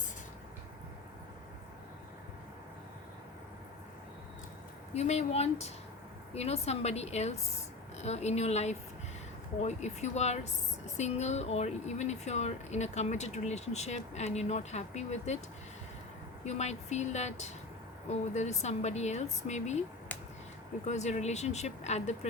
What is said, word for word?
You may want, you know, somebody else uh, in your life, or if you are s- single, or even if you're in a committed relationship and you're not happy with it, you might feel that, oh, there is somebody else maybe, because your relationship at the present